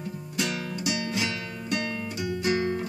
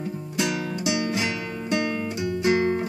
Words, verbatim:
(no speech)